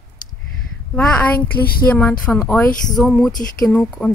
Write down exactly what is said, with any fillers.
War eigentlich jemand von euch so mutig genug und